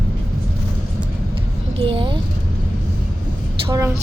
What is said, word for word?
여기에 저랑